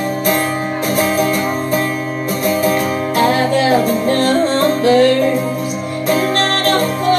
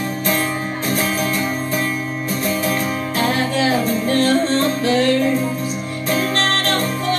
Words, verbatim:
I got the numbers.